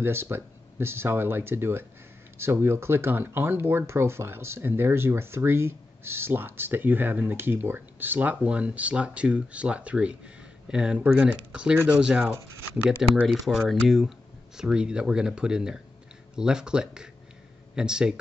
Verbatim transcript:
this, but this is how I like to do it. So we'll click on Onboard Profiles, and there's your three slots that you have in the keyboard. Slot one, slot two, slot three. And we're going to clear those out and get them ready for our new three that we're going to put in there. Left click and say